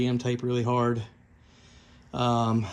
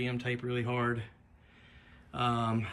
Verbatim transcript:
tape really hard. Um,